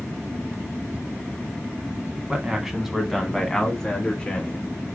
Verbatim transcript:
What actions were done by Alexander Janney?